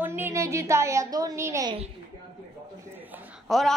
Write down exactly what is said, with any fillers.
धोनी ने जिताया, धोनी ने। और